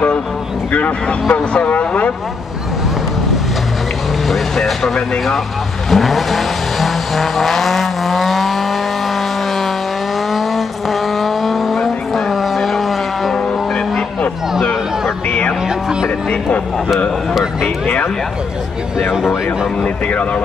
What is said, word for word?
Gulf-sponsa Volvo. Skal vi se på vendinga. Vendingene mellom trettiåtte førtien. trettiåtte førtien. Det går gjennom nitti grader.